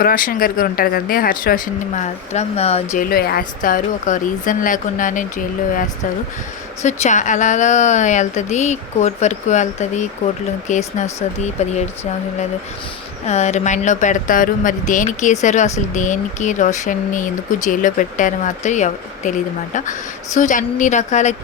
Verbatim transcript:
రోషన్ గారు ఉంటారు కదండి, హర్ష్ రోషన్ని మాత్రం జైల్లో వేస్తారు, ఒక రీజన్ లేకుండానే జైల్లో వేస్తారు. సో చా అలా అలా వెళ్తుంది, కోర్టు వరకు వెళ్తుంది, కోర్టులో కేసు వస్తుంది, పదిహేడు సంవత్సరాలు రిమైండ్లో పెడతారు. మరి దేనికి వేశారు, అసలు దేనికి రోషన్ని ఎందుకు జైల్లో పెట్టారు మాత్రం తెలియదు అన్నమాట. సో అన్ని రకాల